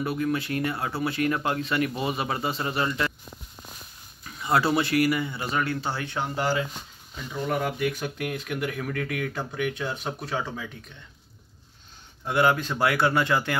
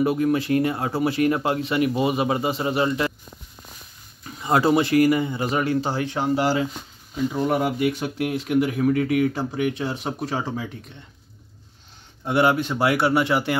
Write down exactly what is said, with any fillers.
की मशीन है, auto machine है पाकिस्तानी, बहुत ज़बरदस्त रिज़ल्ट है। ऑटो मशीन है, रिज़ल्ट इंतहाई शानदार है। कंट्रोलर आप देख सकते हैं, इसके अंदर ह्यूमिडिटी, टेम्परेचर सब कुछ ऑटोमेटिक है। अगर आप इसे बाय करना चाहते हैं